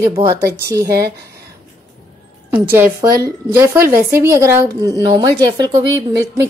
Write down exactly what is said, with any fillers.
ये बहुत अच्छी है। जायफल, जायफल वैसे भी अगर आप नॉर्मल जायफल को भी मिल्क में